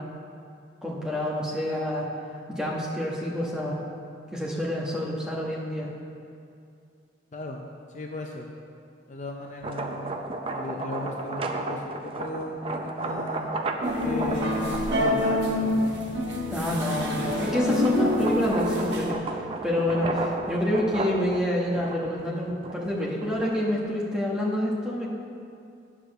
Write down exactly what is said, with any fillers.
comparado, no sé, a jumpscares y cosas que se suelen sobreusar hoy en día. Claro, sí puede ser. De todas maneras, Ah, no, es que esas son las películas de acción, pero bueno, yo creo que voy a ir a recomendar un par de películas ahora que me estuviste hablando de esto.